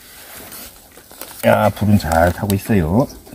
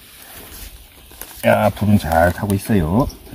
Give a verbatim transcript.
야, 불은 잘 타고 있어요.